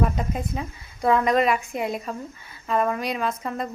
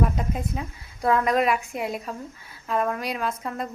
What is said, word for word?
ভাত টাত খাইছি না, তো রান্না করে রাখছি, আইলে খাবো। আর আমার মেয়ের মাঝখানটা